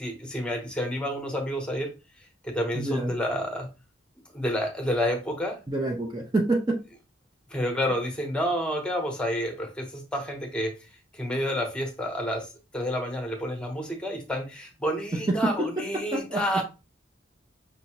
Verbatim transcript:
si, si, me, si animan unos amigos a ir, que también son yeah. de, la, de, la, de la época. De la época. Pero claro, dicen, no, ¿qué vamos a ir? Pero es que es esta gente que, que en medio de la fiesta, a las tres de la mañana, le pones la música y están, bonita, bonita.